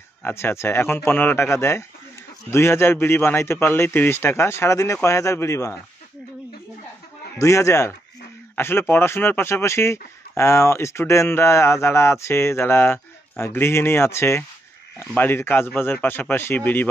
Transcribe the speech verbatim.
আচ্ছা আচ্ছা, এখন পনেরো টাকা দেয়। দুই হাজার বিড়ি বানাইতে পারলেই তিরিশ টাকা। সারাদিনে কয় হাজার বিড়ি বানা? দুই হাজার। আসলে পড়াশোনার পাশাপাশি স্টুডেন্টরা যারা আছে, যারা গৃহিণী আছে, বাড়ির কাজ বাজের পাশাপাশি বিড়ি